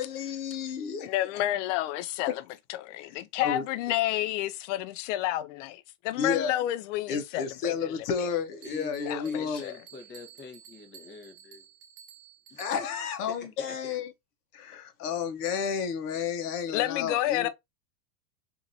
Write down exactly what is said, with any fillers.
The Merlot is celebratory. The Cabernet oh. is for them chill out nights. The Merlot yeah. is when you it's, celebrate. It's celebratory. Yeah, yeah. yeah we want sure. to put that pinky in the air, nigga. Okay. Okay, man. I ain't Let me go ahead.